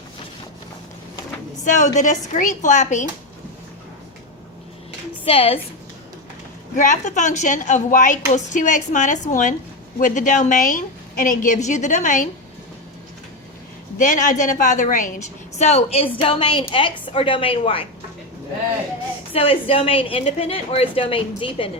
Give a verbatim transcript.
So the discrete Flappy says, graph the function of y equals two x minus one with the domain, and it gives you the domain. Then identify the range. So is domain x or domain y? X. So is domain independent or is domain dependent?